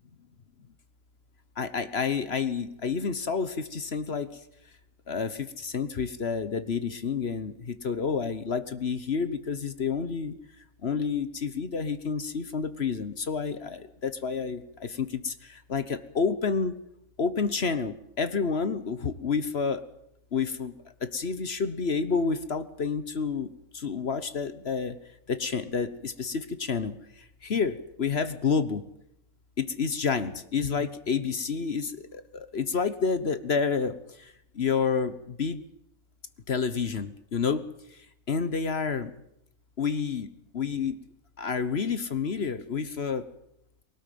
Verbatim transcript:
I I I I, I even saw Fifty Cent like uh, Fifty Cent with the the Diddy thing, and he told, "Oh, I like to be here because it's the only only T V that he can see from the prison." So I, I that's why I I think it's like an open open channel. Everyone who, with a with a T V should be able without paying to to watch that that that, cha- that specific channel. Here we have Globo. It's it's giant. It's like A B C. Is it's like the, the the your big television, you know, and they are we we are really familiar with uh,